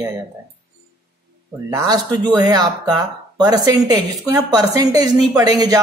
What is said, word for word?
किया जाता है। तो लास्ट जो है आपका परसेंटेज, इसको यहाँ परसेंटेज नहीं पढ़ेंगे,